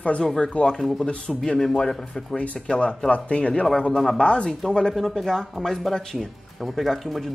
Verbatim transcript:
fazer overclock, eu não vou poder subir a memória para a frequência que ela, que ela tem ali, ela vai rodar na base, então vale a pena eu pegar a mais baratinha. Eu vou pegar aqui uma de